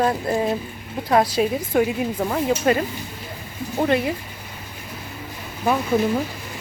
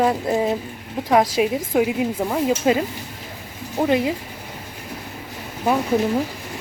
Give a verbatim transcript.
Ben e, bu tarz şeyleri söylediğim zaman yaparım. Orayı, balkonumu